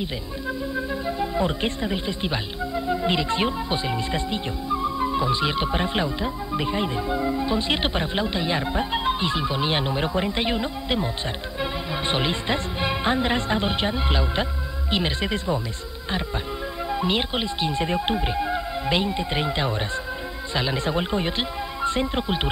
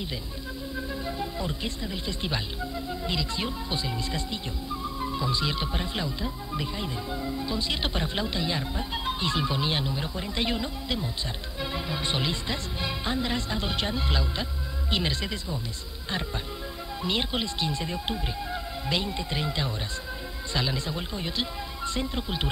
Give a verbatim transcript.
Orquesta del Festival. Dirección José Luis Castillo. Concierto para flauta de Haydn. Concierto para flauta y arpa y Sinfonía número cuarenta y uno de Mozart. Solistas András Adorjan, flauta, y Mercedes Gómez, arpa. Miércoles quince de octubre, veinte treinta horas. Sala Nezahualcóyotl, Centro Cultural.